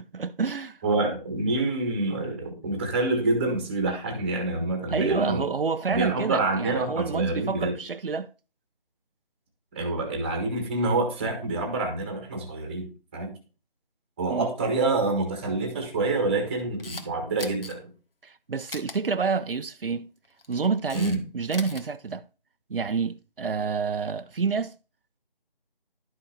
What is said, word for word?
هو ميم متخلف جدا بس بيضحكني يعني عامة أيوه هو بينهم هو فعلًا بيعبّر كده، يعني عننا هو وإحنا المالتي صغيرين بيفكّر بجد. بالشكل ده. أيوه اللي عاجبني فيه إن هو فعلًا بيعبّر عننا وإحنا صغيرين فاهم؟ هو آه إمم. بطريقة متخلفة شوية ولكن مُعبّرة جدًا. بس الفكرة بقى يا يوسف إيه، نظام التعليم إمم. مش دايمًا هيساعد في ده، يعني آآ في ناس